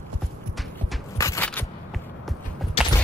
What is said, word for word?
(no speech)